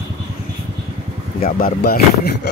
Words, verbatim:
nggak barbar.